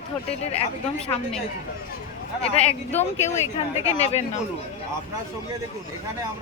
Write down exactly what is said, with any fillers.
হোটেলের একদম সামনে, এটা একদম কেউ এখান থেকে নেবেন না। আপনার সঙ্গে দেখুন এখানে আমরা